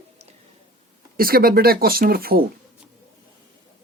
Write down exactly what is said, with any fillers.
इसके बाद बेटा क्वेश्चन नंबर फोर,